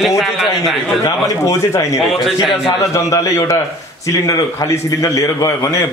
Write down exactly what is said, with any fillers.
जहाँ पनि पहुँचै चाहिने सादा जनताले एउटा सिलिन्डर खाली सिलिन्डर लिएर गयो भने